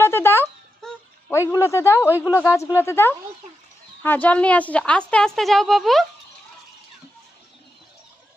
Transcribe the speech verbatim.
দাও, ওইগুলোতে দাও, ওইগুলো গাছগুলোতে দাও। হ্যাঁ জল নিয়ে আসো, আস্তে আস্তে যাও বাবু।